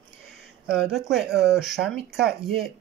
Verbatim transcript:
Dakle, Šamika je